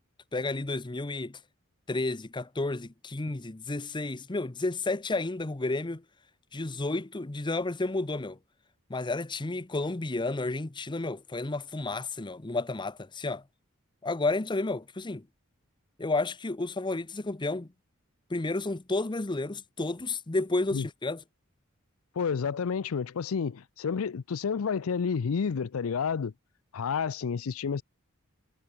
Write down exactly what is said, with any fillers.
Tu pega ali dois mil e treze, quatorze, quinze, dezesseis, meu, dezessete ainda com o Grêmio, dezoito, dezenove pra cima mudou, meu. Mas era time colombiano, argentino, meu, foi numa fumaça, meu, no mata-mata, assim, ó. Agora a gente só vê, meu, tipo assim, eu acho que os favoritos a ser campeão, primeiro são todos brasileiros, todos, depois dos times, tá ligado? Pô, exatamente, meu. Tipo assim, sempre, tu sempre vai ter ali River, tá ligado? Racing, esses times